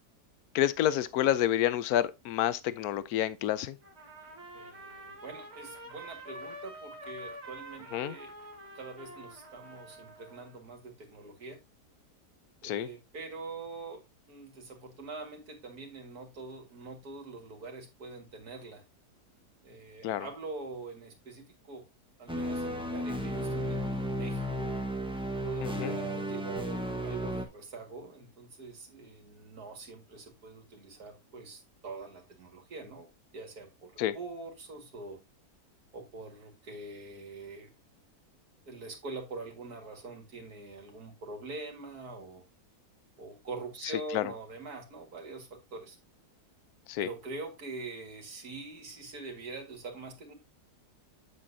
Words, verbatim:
¿Crees que las escuelas deberían usar más tecnología en clase? Eh, bueno, es buena pregunta porque Ujú, actualmente cada vez nos estamos impregnando más de tecnología, sí, eh, pero mm, desafortunadamente también en no todo, no todos los lugares pueden tenerla. Eh, claro. Hablo en específico, al menos en el área que yo estoy en México, Ujú, todavía lleva como algo de rezago, entonces eh, no siempre se puede utilizar pues toda la tecnología, ¿no? Ya sea por sí, recursos o o porque la escuela por alguna razón tiene algún problema o, o sí, corrupción claro, o demás, ¿no? Varios factores. sí, Pero creo que sí, sí se debiera de usar más tecnología